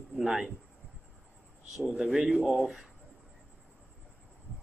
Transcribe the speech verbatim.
nine. So the value of